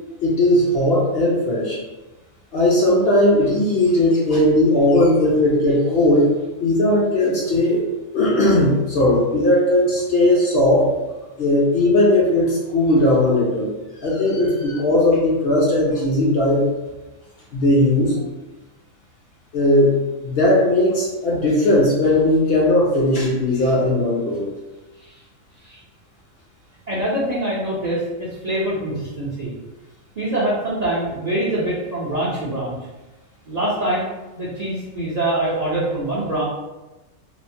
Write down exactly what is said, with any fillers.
It is hot and fresh. I sometimes reheat it in the oven if it get cold. Pizza Hut can stay sorry, Pizza Hut can stay soft uh, even if it's cooled down a little. I think it's because of the crust and cheesy type they use. Uh, that makes a difference when we cannot finish the pizza in one go. Another thing I notice is flavor consistency. Pizza Hut sometimes varies a bit from branch to branch. Last time, the cheese pizza I ordered from one branch